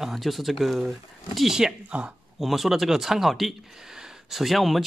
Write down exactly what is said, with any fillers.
啊，就是这个地线啊，我们说的这个参考地。首先我们